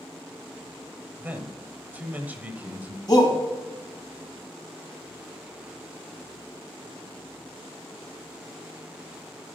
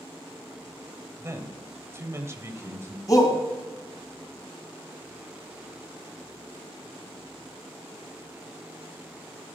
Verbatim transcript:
Then, two Mensheviki into... Whoa!